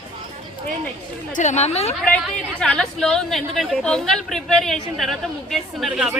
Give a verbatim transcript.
ఇప్పుడైతే ఇది చాలా స్లో ఉంది, ఎందుకంటే పొంగల్ ప్రిపేర్ చేసిన తర్వాత ముగ్గేస్తున్నారు కాబట్టి